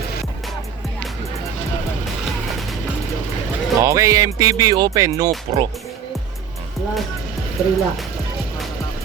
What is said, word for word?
Okay, M T B Open, no Pro. Last three laps.